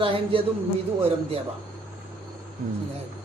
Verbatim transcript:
Rahim dia tu midu orang dia bang.